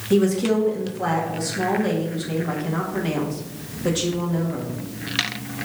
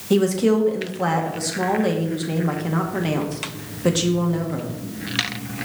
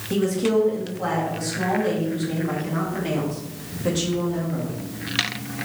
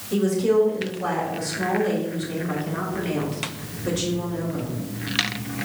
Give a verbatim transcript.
He was killed in the flat of a small lady whose name I cannot pronounce, but you will know her.